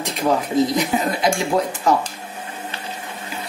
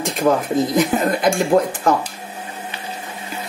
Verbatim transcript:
تكبر قبل بوقتها.